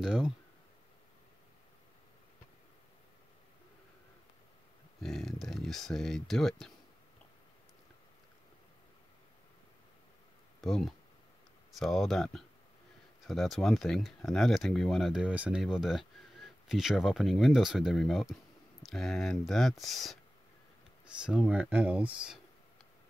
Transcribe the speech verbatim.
window. And then you say, do it. Boom. It's all done. So that's one thing. Another thing we want to do is enable the feature of opening windows with the remote. And that's somewhere else.